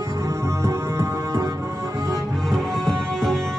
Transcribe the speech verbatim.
(no speech)